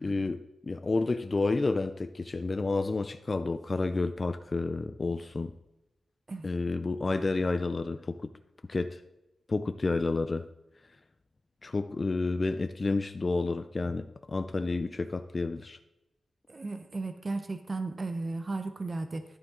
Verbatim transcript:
Ee, ya oradaki doğayı da ben tek geçerim. Benim ağzım açık kaldı, o Karagöl Parkı olsun. Ee, bu Ayder Yaylaları, Pokut, Phuket, Pokut Yaylaları. Çok e, beni etkilemişti doğal olarak. Yani Antalya'yı üçe katlayabilir. E, Evet, gerçekten e, harikulade.